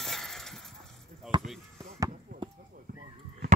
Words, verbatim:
That was weak.